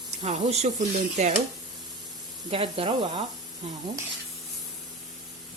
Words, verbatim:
ها هو شوفوا اللون تاعو قاعد روعه. ها هو